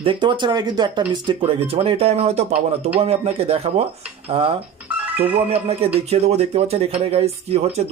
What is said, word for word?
দেখতে পাচ্ছেন আমি কিন্তু একটা মিস্টেক করে গেছি, মানে এটা আমি হয়তো পাবো না, তবু আমি আপনাকে দেখাবো, তবু আমি আপনাকে দেখিয়ে দেবো। দেখতে পাচ্ছেন এখানে গাইস কি হচ্ছে।